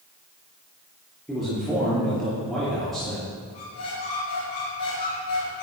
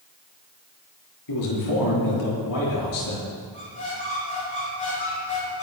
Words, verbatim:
He was informed at the White House that